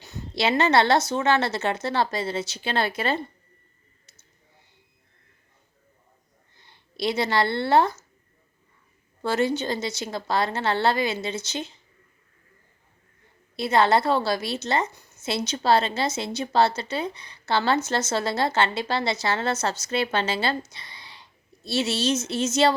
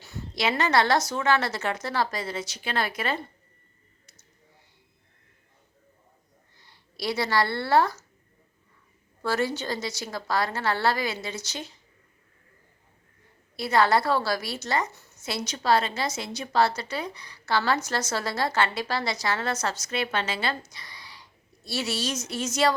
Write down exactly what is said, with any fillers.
எண்ணெய் நல்லா சூடானதுக்கு அடுத்து நான் இப்போ இதில் சிக்கனை வைக்கிறேன். இது நல்லா பொரிஞ்சு வந்துச்சுங்க பாருங்கள், நல்லாவே வெந்துடுச்சு. இது அழகாக உங்கள் வீட்டில் செஞ்சு பாருங்கள். செஞ்சு பார்த்துட்டு கமெண்ட்ஸில் சொல்லுங்கள். கண்டிப்பாக இந்த சேனலை சப்ஸ்கிரைப் பண்ணுங்கள். இது ஈஸி ஈஸியாக